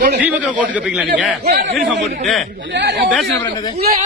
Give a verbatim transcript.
திமுக ஓட்டு கேப்பீங்களா நீங்க யூனிஃபார்ம் போட்டுட்டு பேசுன